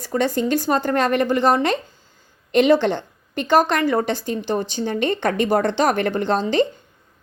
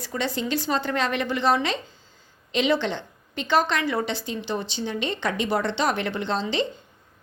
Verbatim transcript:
కూడా సింగిల్స్ మాత్రమే అవైలబుల్గా ఉన్నాయి. Yellow colour peacock and lotus థీమ్తో వచ్చిందండి, కడ్డీ బార్డర్తో అవైలబుల్గా ఉంది.